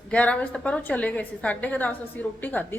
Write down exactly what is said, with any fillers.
ਗਿਆਰਾਂ ਵਜੇ ਤਾਂ ਪਰ ਉਹ ਚਲੇ ਗਏ ਸੀ। ਸਾਢੇ ਕੁ ਦਸ ਅਸੀਂ ਰੋਟੀ ਖਾਧੀ